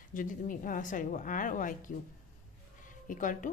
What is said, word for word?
যদি তুমি sorry R Y cube equal to